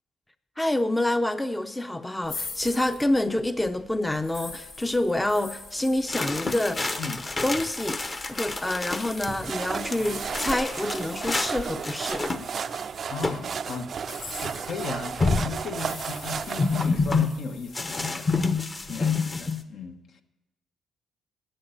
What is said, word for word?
嗨，我们来玩个游戏好不好？其实它根本就一点都不难哦，就是我要心里想一个东西，或呃，然后呢，你要去猜，我只能说是和不是。哦，好，可以啊，这个听你说的挺有意思的，挺有意思的，嗯，